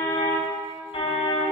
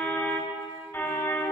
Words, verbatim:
(no speech)